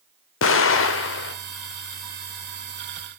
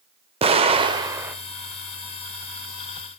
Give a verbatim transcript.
(no speech)